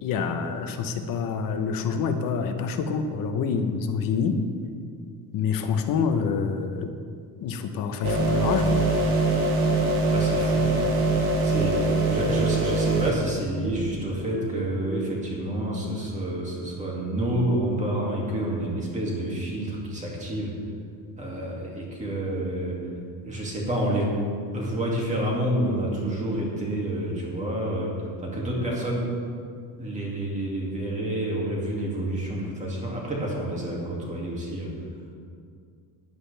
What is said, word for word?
Il y a, enfin, c'est pas, le changement est pas, est pas choquant, quoi. Alors oui, ils ont vieilli, mais franchement, euh, il faut pas, enfin, il faut pas leur âge, quoi. Ah, c'est fou. C'est, je, je, sais je sais pas si c'est lié juste au fait que effectivement ce, ce- ce soit nos grands-parents et qu'on ait une espèce de filtre qui s'active euh, et que je sais pas, on les voit différemment ou on a toujours été, euh, tu vois, euh, enfin, que d'autres personnes les, les, les, les verraient, auraient vu l'évolution plus facilement. Après, parce qu'on les a côtoyés aussi. euh,